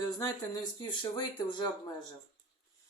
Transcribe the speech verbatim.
Знаєте, не встигши вийти, вже обмежив.